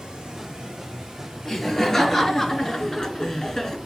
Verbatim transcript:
(no speech)